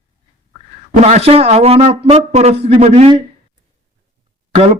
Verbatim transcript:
पण अशा आव्हानात्मक परिस्थितीमध्ये कल्पना